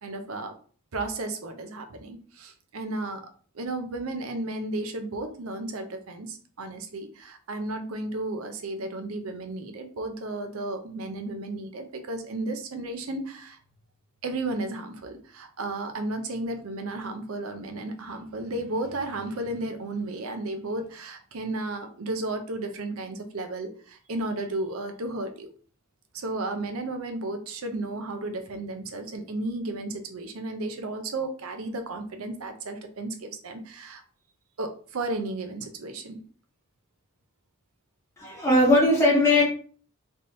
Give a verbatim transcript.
kind of uh, process what is happening. And uh, you know, women and men, they should both learn self defense. Honestly, I'm not going to uh, say that only women need it. Both uh, the men and women need it, because in this generation everyone is harmful. uh, I'm not saying that women are harmful or men are harmful. They both are harmful in their own way, and they both can uh, resort to different kinds of level in order to uh, to hurt you. So uh, men and women both should know how to defend themselves in any given situation, and they should also carry the confidence that self defense gives them uh, for any given situation. Uh, what you said made